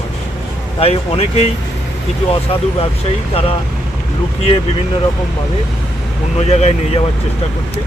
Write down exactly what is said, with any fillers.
তাই অনেকেই কিছু অসাধু ব্যবসায়ী তারা লুকিয়ে বিভিন্ন রকমভাবে অন্য জায়গায় নিয়ে যাওয়ার চেষ্টা করছে।